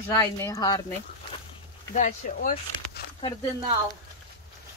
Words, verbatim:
Жайний, гарний. Далі ось кардинал.